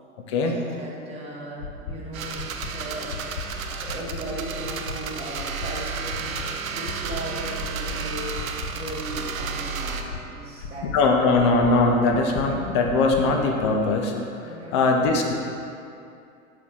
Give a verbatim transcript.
Okay. and uh, you know uh, everybody who uh, tries to destroy and betray will find happiness. That is No, no, what no, no. That is not. That was not the purpose. Okay. Uh, this